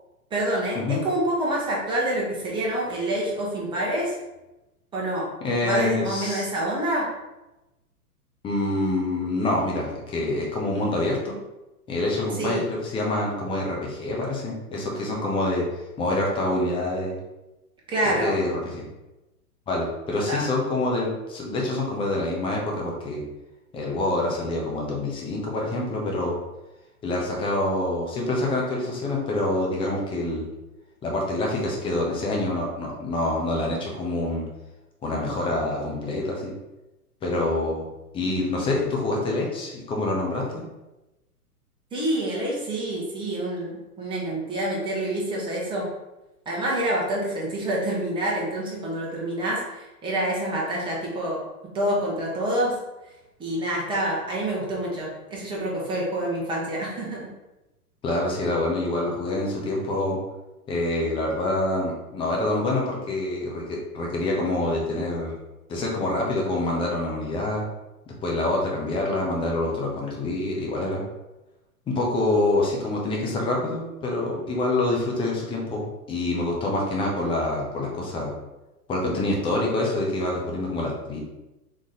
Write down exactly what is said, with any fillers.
Perdón, ¿eh? Es Ujú. como un poco más actual de lo que sería, ¿no? El Age of Empires, ¿o no? ¿Va de más o menos Es... esa onda? mm, no, mira, es que es como un mundo abierto. El Age of Empires creo Sí. que se llaman como R P G, parece. Esos que son como de mover hartas unidades. Es de Claro. R P G. Vale, pero sí son Ah, como del, de hecho son como de la misma época porque el WoW ahora salió como en dos mil cinco, por ejemplo, pero le han sacado, siempre sacan actualizaciones, pero digamos que el- la parte gráfica se quedó de ese año, no, no, no, no la han hecho como un- una mejora completa, así. Pero, y no sé, ¿tú jugaste el Age y cómo lo nombraste? sí, el Age sí, sí, un- una cantidad de meterle vicios a eso. Además era bastante sencillo de terminar, entonces cuando lo terminás era esas batallas tipo todos contra todos. Y nada, estaba, a mí me gustó mucho. Ese yo creo que fue el juego de mi infancia. Claro, sí era bueno, igual lo jugué en su tiempo, eh, la verdad no era tan bueno porque reque- requería como de tener, de ser como rápido, como mandar una unidad, después la otra cambiarla, mandar al otro a construir, igual era un poco así como tenía que ser rápido, pero igual lo disfruté en su tiempo y me gustó más que nada por la, por las cosas, por el contenido histórico, eso de que iba descubriendo como las,